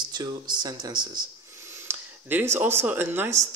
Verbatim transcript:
two sentences. There is also a nice